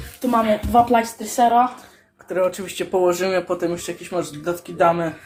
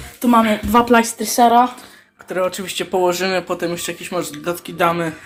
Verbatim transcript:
Tu mamy dwa plastry sera, które oczywiście położymy, potem jeszcze jakieś może dodatki damy.